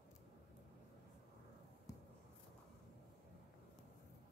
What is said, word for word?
(no speech)